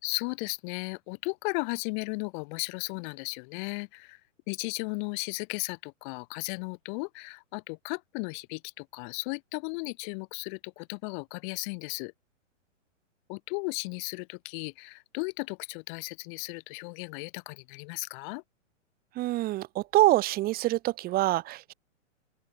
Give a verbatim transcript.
そうですね。音から始めるのが面白そうなんですよね。日常の静けさとか風の音、あとカップの響きとか、そういったものに注目すると言葉が浮かびやすいんです。音を詩にするとき、どういった特徴を大切にすると表現が豊かになりますか？うん、音を詩にするときは、